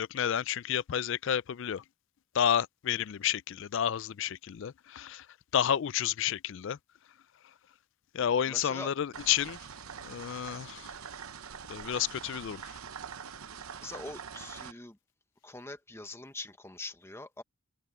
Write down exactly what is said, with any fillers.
yok. Neden? Çünkü yapay zeka yapabiliyor. Daha verimli bir şekilde, daha hızlı bir şekilde, daha ucuz bir şekilde. Ya o insanların mesela, için e, biraz kötü bir durum. Mesela o konu hep yazılım için konuşuluyor.